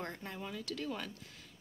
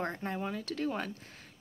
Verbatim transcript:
and I wanted to do one.